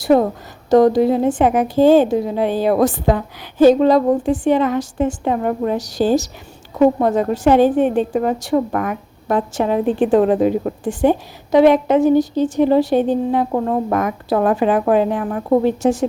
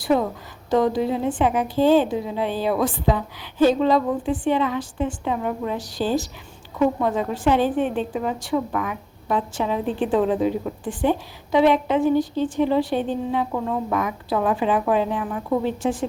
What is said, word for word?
ছো তো দুজনে ছ্যাঁকা খেয়ে দুজনের এই অবস্থা। এগুলা বলতেছি আর হাসতে হাসতে আমরা পুরো শেষ, খুব মজা করছি। আর এই যে দেখতে পাচ্ছ বাঘ বাচ্চারা দিকে দৌড়াদৌড়ি করতেছে। তবে একটা জিনিস কি ছিল, সেই দিন না কোনো বাঘ চলাফেরা করে না। আমার খুব ইচ্ছা ছিল